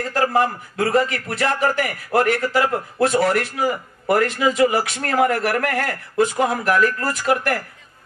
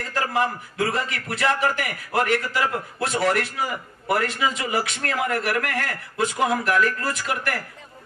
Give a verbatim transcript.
एक तरफ मां दुर्गा की पूजा करते हैं और एक तरफ उस ओरिजिनल ओरिजिनल जो लक्ष्मी हमारे घर में है उसको हम गाली गलौज करते हैं।